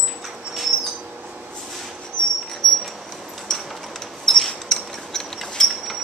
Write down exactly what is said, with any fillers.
(no speech)